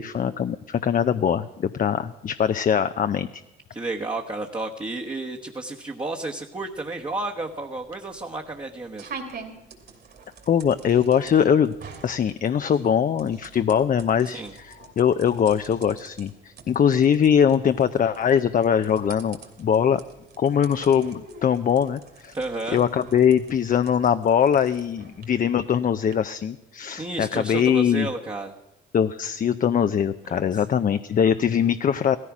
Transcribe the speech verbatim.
foi uma, foi uma caminhada boa. Deu pra espairecer a, a mente. Que legal, cara, top. E, e, tipo assim, futebol, você, você curte também? Joga pra alguma coisa ou só uma caminhadinha mesmo? Pô, eu gosto, eu, assim, eu não sou bom em futebol, né, mas eu, eu gosto, eu gosto, sim. Inclusive, um tempo atrás, eu tava jogando bola, como eu não sou tão bom, né, uhum. eu acabei pisando na bola e virei meu tornozelo assim. Sim, acabei... tornozelo, cara. Torci o tornozelo, cara, exatamente. Daí eu tive microfratura